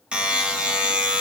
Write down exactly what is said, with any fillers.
(no speech)